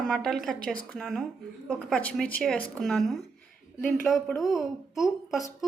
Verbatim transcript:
టమాటాలు కట్ చేసుకున్నాను, ఒక పచ్చిమిర్చి వేసుకున్నాను. దీంట్లో ఇప్పుడు ఉప్పు, పసుపు